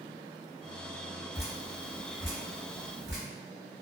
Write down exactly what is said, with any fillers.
(no speech)